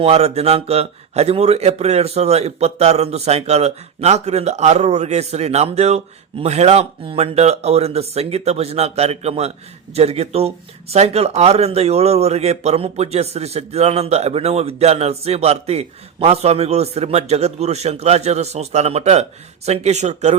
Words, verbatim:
ಸೋಮವಾರ ದಿನಾಂಕ ಹದಿಮೂರು ಏಪ್ರಿಲ್ ಎರಡ್ ಸಾವಿರದ ಇಪ್ಪತ್ತಾರರಂದು ಸಾಯಂಕಾಲ ನಾಲ್ಕರಿಂದ ಆರರವರೆಗೆ ಶ್ರೀ ನಾಮದೇವ್ ಮಹಿಳಾ ಮಂಡಳ ಅವರಿಂದ ಸಂಗೀತ ಭಜನಾ ಕಾರ್ಯಕ್ರಮ ಜರುಗಿತು. ಸಾಯಂಕಾಲ ಆರರಿಂದ ಏಳರವರೆಗೆ ಪರಮಪೂಜ್ಯ ಶ್ರೀ ಸಚ್ಚಿದಾನಂದ ಅಭಿನವ ವಿದ್ಯಾ ನರಸಿಂಹ ಭಾರತಿ ಮಹಾಸ್ವಾಮಿಗಳು ಶ್ರೀಮದ್ ಜಗದ್ಗುರು ಶಂಕರಾಚಾರ್ಯ ಸಂಸ್ಥಾನ ಮಠ ಸಂಕೇಶ್ವರ ಕರ್ವೆ